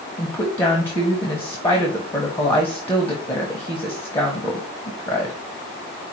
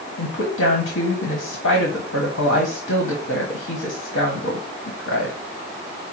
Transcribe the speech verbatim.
And put down too that in spite of the protocol, I still declare that he's a scoundrel, he cried.